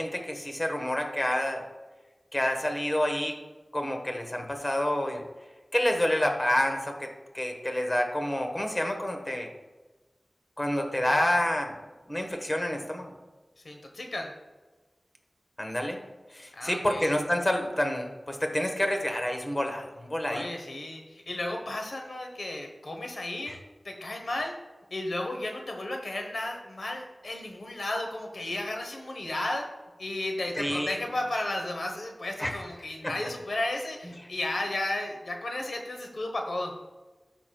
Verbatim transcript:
gente que sí se rumora que ha que ha salido ahí como que les han pasado, eh, que les duele la panza o que que que les da como, ¿cómo se llama cuando te cuando te da una infección en el estómago? Se intoxican. Ándale. Ah, Sí, porque no okey. están sal tan pues te tienes que arriesgar, ahí es un volado, un Oye, voladito. sí. Y luego pasa, ¿no? De que comes ahí, te cae mal, y luego ya no te vuelve a caer nada mal en ningún lado, como que ahí agarras inmunidad y te te protege Sí. pa para las demás eh, puestos, como que nadie supera ese, y ya ya ya con ese ya tienes escudo para todo.